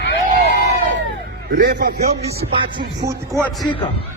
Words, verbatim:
Rehefa avy eo misy match ny foot koa atsika.